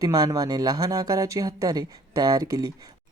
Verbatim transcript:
ती मानवाने लहान आकाराची हत्यारे तयार केली